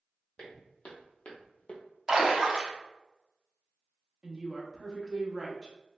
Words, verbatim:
And you are perfectly right.